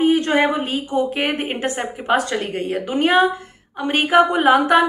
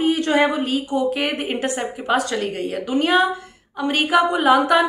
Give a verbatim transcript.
जो है वो लीक होके द इंटरसेप्ट के पास चली गई है। दुनिया अमेरिका को लान तान